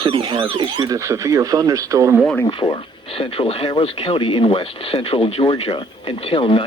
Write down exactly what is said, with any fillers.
City has issued a severe thunderstorm warning for central Harris County in west central Georgia until nine